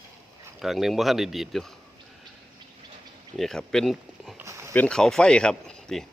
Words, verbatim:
กลางหนึ่งบ่ทันได้ดีดอยู่นี่ครับเป็นเป็นเขาไฟครับนี่